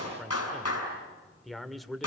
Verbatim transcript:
the French king. The armies were